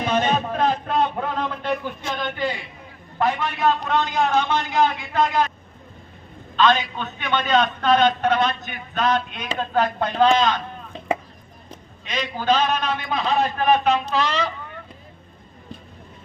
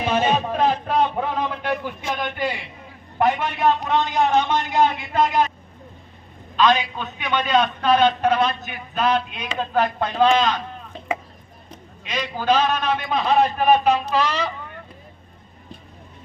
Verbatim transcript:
अठरा अठरा फरोना मंडळ कुस्ती आदळते. बायबल घ्या, पुराण घ्या, रामायण घ्या, गीता घ्या आणि कुस्तीमध्ये असणाऱ्या सर्वांची जात एकच आहे, पैलवान. एक उदाहरण आम्ही महाराष्ट्राला सांगतो.